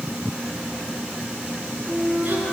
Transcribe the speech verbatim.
(no speech)